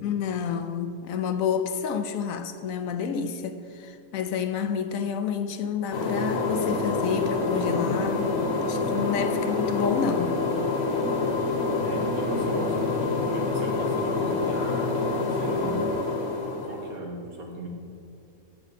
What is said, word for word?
Não, é uma boa opção churrasco, né? É uma delícia. Mas aí marmita realmente não dá pra você fazer, pra congelar. Acho que não deve ficar muito bom, não. É, fica gostoso. E você gosta de cozinhar? Você... Qual que é a sua comida?